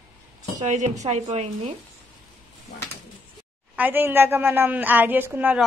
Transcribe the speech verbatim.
So ఇది mix అయిపోయింది. అయితే ఇందాక మనం యాడ్ చేసుకున్న రా